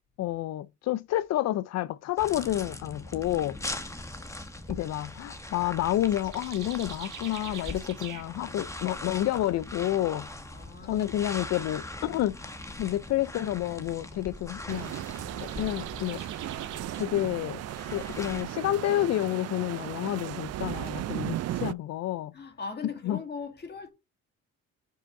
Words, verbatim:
어, 좀 스트레스 받아서 잘 막 찾아보지는 않고, 이제 막, 아, 나오면, 아, 이런 게 나왔구나, 막 이렇게 그냥 하고, 넘- 넘겨버리고, 저는 그냥 이제 뭐, 넷플릭스에서 뭐, 뭐 되게 좀 그냥, 뭐 그냥 뭐 되게 그냥 시간 때우기용으로 보는 뭐 영화들 있잖아요. 되게 유치한 거. 아, 근데 그런 거 필요할